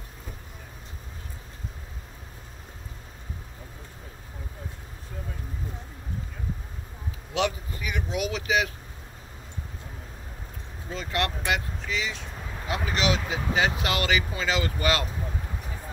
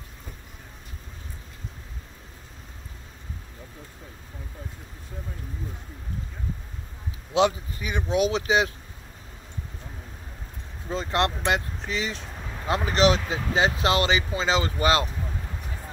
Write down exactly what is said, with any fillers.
Love to see it roll with this. Really complements the cheese. I'm going to go with the Dead Solid eight point oh as well.